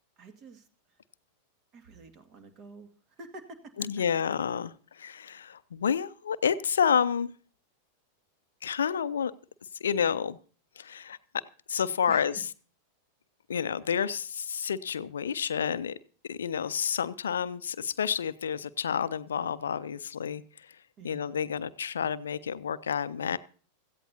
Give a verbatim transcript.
I just I really don't wanna go. Yeah. Well, it's, um kinda one s you know, uh, so far as, you know, their s situation, it you know, sometimes, especially if there's a child involved, obviously, you know, Mhm. they're gonna try to make it work, I ima